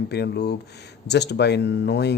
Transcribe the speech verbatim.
Loop just by knowing